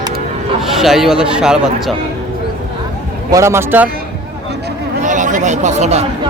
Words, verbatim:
শাহিওয়ালের ষাঁড় বাচ্চা। কটা মাস্টার? পাঁচশোটা